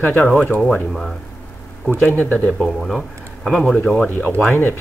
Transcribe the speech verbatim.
ခါကြတော့ကျွန်တော်ကဒီမှာကိုကြိုက်နှစ်သက်တဲ့ပုံပေါ့နော်ဒါမှမဟုတ်လို့ကျွန်တော်ကဒီအဝိုင်းနဲ့